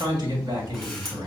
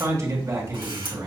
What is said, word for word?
trying to get back into the terrain.